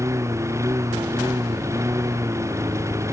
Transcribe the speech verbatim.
(no speech)